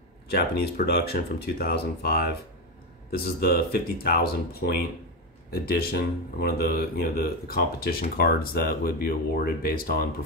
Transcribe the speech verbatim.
Japanese production from two thousand five. This is the fifty thousand point edition, one of the, you know, the, the competition cards that would be awarded based on performance.